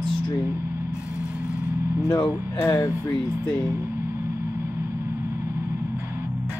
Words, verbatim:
stream. Know everything.